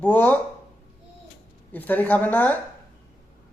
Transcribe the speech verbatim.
বউ ইফতারি খাবে না?